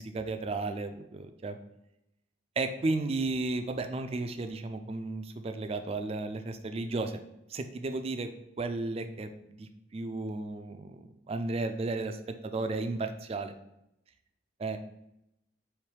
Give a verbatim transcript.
Sica teatrale, ceh e quindi vabbè, non che io sia diciamo con super legato al alle feste religiose. Se ti devo dire quelle che di più andrei a vedere da spettatore imparziale, eh